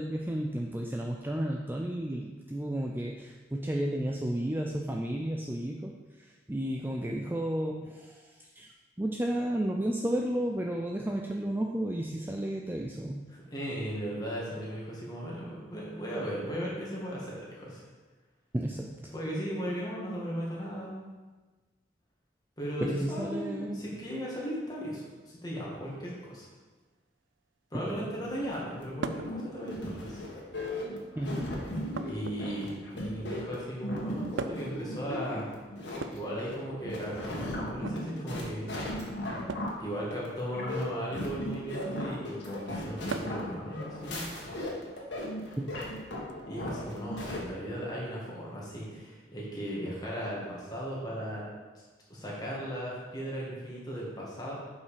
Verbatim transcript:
el viaje en el tiempo y se la mostraron al Tony y el tipo como que, pucha, ya tenía su vida, su familia, su hijo y como que dijo, pucha, no pienso verlo, pero déjame echarle un ojo y si sale te aviso. Eh, de verdad, eso mismo dijo así como, bueno, voy, voy a ver, voy a ver qué se puede hacer, dijo así. Exacto. Puede que sí, puede que no, no te prometo nada. Pero, pero si sale, si es que llega a salir, te aviso, si te llamo, cualquier cosa. Probablemente no te llame, pero cualquier cosa te aviso. Y, y dijo así como, como que empezó a, igual ahí como que, a, no sé si como que, igual captó más o menos algo de mi vida y como que y yo así, no, en realidad hay una forma así, es que viajar al pasado para sacar la piedra del infinito del pasado